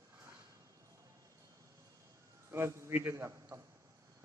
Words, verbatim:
తర్వాత వీటిని చెప్తాం.